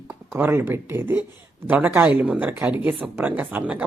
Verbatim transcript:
కూరలు పెట్టేది. దొండకాయలు ముందర కడిగి శుభ్రంగా సన్నగా